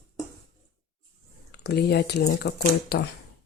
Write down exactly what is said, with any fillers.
влиятельный какой-то